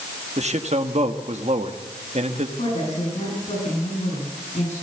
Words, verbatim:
The ship's own boat was lowered, and it